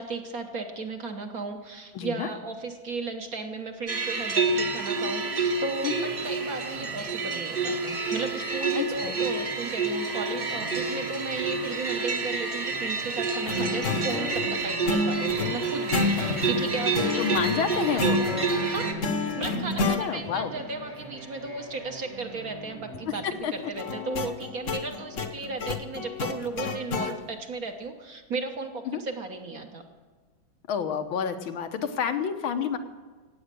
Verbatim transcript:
एक साथ बैठ के मैं खाना खाऊँ जी या हाँ। ऑफ़िस के लंच टाइम में मैं फ्रेंड्स के घर बैठ के खाना खाऊँ। तो बट कई बार में ये पॉसिबल नहीं हो पाता। मतलब स्कूल में तो अच्छा। तो स्कूल कह रही हूँ, कॉलेज ऑफ़िस में तो मैं ये फिर भी मेंटेन कर लेती हूँ कि फ्रेंड्स के साथ खाना खा लिया तो फ़ोन सबका साइड में रखवा देती हूँ मैं खुद भी, कि ठीक है अब तो ये मान जाते हैं वो? हाँ, मतलब खाना खाते अच्छा, टाइम मान वाओ! जाते हैं, बाकी बीच में तो वो स्टेटस चेक करते रहते हैं, बाकी बातें भी करते रहते हैं, तो वो ठीक है। मेरा तो स्ट्रिक्टली रहता है कि मैं जब तक उन लोगों से इन्वॉल्व टच में रहती हूँ, मेरा फ़ोन हुँ, पॉकेट हुँ। से बाहर ही नहीं आता। Oh wow! बहुत अच्छी बात है। तो फैमिली फैमिली